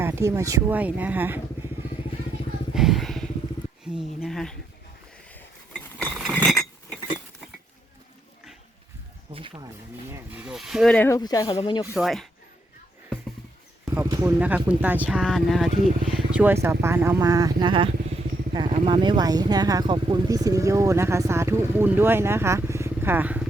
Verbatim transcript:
ที่มาช่วยนะคะนี่นะคะสงสารอันนี้มีโรคเออเดี๋ยวผู้ชายเขาลงมายกซอยขอบคุณนะคะคุณตาชาญนะคะที่ช่วยสาวปานเอามานะคะเอามาไม่ไหวนะคะขอบคุณพี่สิริโยนะคะสาธุบุญด้วยนะคะค่ะ